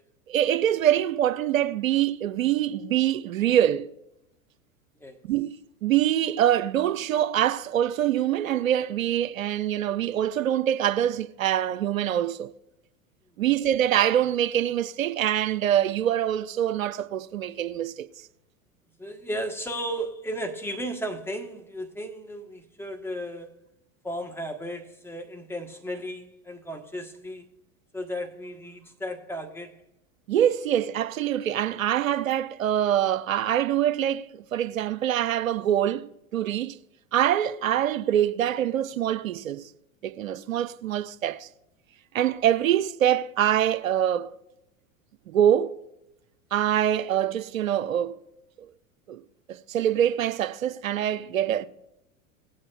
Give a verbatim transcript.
I- it is very important that be we be real. Yes. We, we uh, don't show us also human, and we are- we and you know we also don't take others uh, human also. We say that I don't make any mistake, and uh, you are also not supposed to make any mistakes. So, yeah, so in achieving something, do you think we should uh, form habits uh, intentionally and consciously so that we reach that target? Yes, yes, absolutely. And I have that, uh, I, I do it like, for example, I have a goal to reach. I'll, I'll break that into small pieces, like, you know, small, small steps. And every step I uh, go, I uh, just, you know, uh, celebrate my success, and I get a